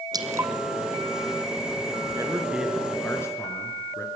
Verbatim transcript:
Edward gave an arch smile,